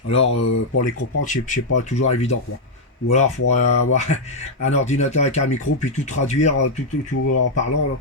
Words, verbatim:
Alors, euh, pour les comprendre, c'est pas toujours évident, quoi. Ou alors, il faudrait avoir un ordinateur avec un micro, puis tout traduire, tout, tout, tout en parlant, là.